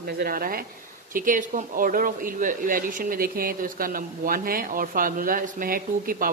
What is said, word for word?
नजर आ रहा है, ठीक है। इसको हम ऑर्डर ऑफ इवैल्यूएशन में देखें तो इसका नंबर वन है और फार्मूला इसमें है टू की पावर